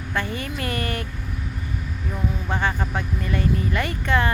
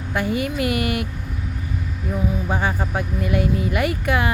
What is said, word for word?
tahimik. Yung baka kapag nilay-nilay ka,